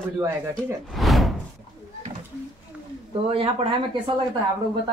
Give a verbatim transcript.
Video आएगा, ठीक है। तो यहाँ पढ़ाई में कैसा लगता है आप लोग बता।